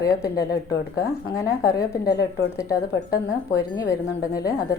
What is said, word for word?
കറിവേപ്പിൻ്റെ ഇല ഇട്ട് കൊടുക്കുക. അങ്ങനെ കറിവേപ്പിൻ്റെ ഇല ഇട്ട് കൊടുത്തിട്ട് അത് പെട്ടെന്ന് പൊരിഞ്ഞ് വരുന്നുണ്ടെങ്കിൽ അത്